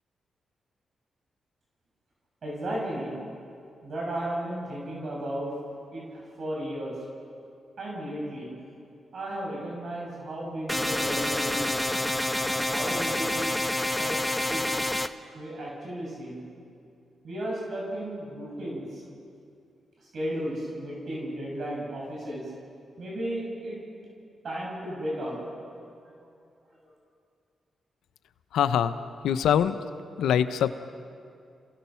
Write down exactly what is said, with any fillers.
Exactly, that I have been thinking about it for years, and lately I have recognized how big the world really is, how little of it we actually see. We are stuck in routines, schedules, meeting, deadline, offices. Maybe it time to break out. Haha, you sound like some